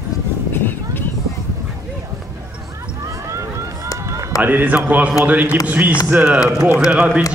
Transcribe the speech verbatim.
Allez, les encouragements de l'équipe suisse pour Vera Belli.